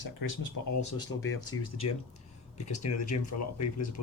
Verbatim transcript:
at Christmas, but also still be able to use the gym, because you know the gym for a lot of people is a